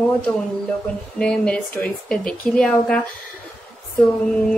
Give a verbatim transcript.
हो तो उन लोगों ने मेरे स्टोरीज पे देख ही लिया होगा। सो